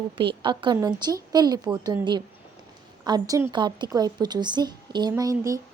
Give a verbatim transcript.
ఊపి అక్కడి నుంచి వెళ్ళిపోతుంది. అర్జున్ కార్తీక్ వైపు చూసి ఏమైంది